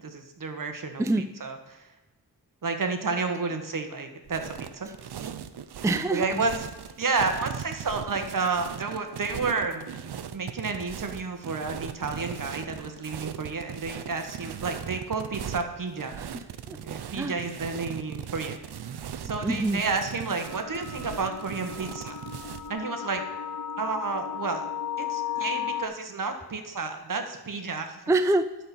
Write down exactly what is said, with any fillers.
This is their version of pizza. Like an Italian wouldn't say like that's a pizza. Like once, yeah, once I saw like uh, they were they were making an interview for an Italian guy that was living in Korea, and they asked him like they call pizza pizza. Okay, pizza is the name in Korean. So they they asked him like, what do you think about Korean pizza? And he was like, uh, well, it's yay because it's not pizza, that's pizza.